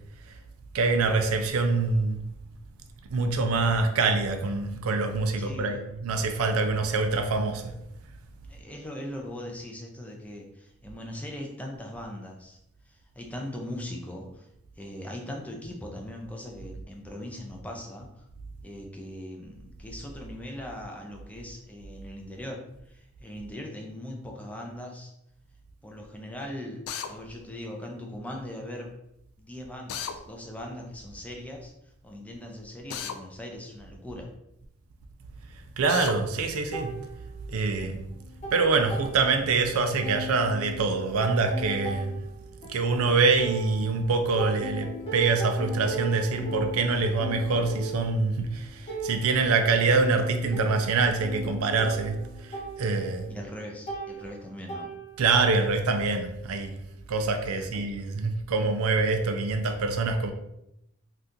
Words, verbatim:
que hay una recepción mucho más cálida con, con los músicos por ahí. Sí, No hace falta que uno sea ultra famoso. es lo, es lo que vos decís, esto de que en Buenos Aires hay tantas bandas, hay tanto músico, eh, hay tanto equipo también, cosa que en provincias no pasa, eh, que, que es otro nivel a, a lo que es eh, en el interior. En el interior hay muy pocas bandas, por lo general, a ver, yo te digo, acá en Tucumán debe haber diez bandas, doce bandas que son serias o intentan ser serias, y en Buenos Aires es una locura. Claro, sí, sí, sí. Eh, pero bueno, justamente eso hace que haya de todo. Bandas que, que uno ve y un poco le, le pega esa frustración de decir por qué no les va mejor si son, si tienen la calidad de un artista internacional, si hay que compararse. Eh, Y al revés, y al revés también, ¿no? claro, y al revés también. Hay cosas que decir, cómo mueve esto quinientas personas,